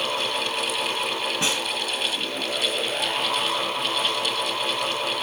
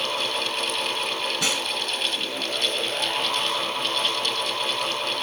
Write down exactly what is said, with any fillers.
(no speech)